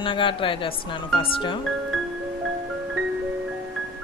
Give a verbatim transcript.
చిన్నగా ట్రై చేస్తున్నాను ఫస్ట్.